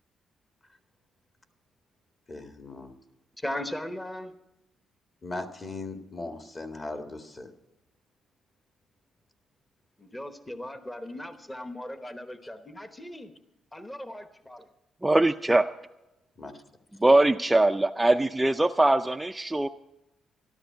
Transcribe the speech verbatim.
بهنام چند چندن؟ متین محسن هر دو سه. اینجاست که باید بر نفس اماره غلبه کرد. متین الله اکبر. باریکلا باریکلا. علیرضا فرزانه شو